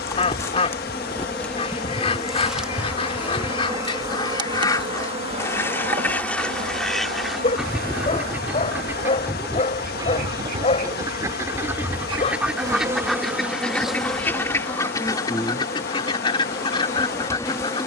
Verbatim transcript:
(no speech)